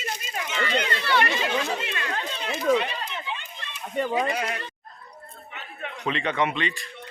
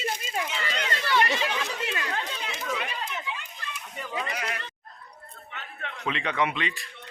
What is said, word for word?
Holika complete.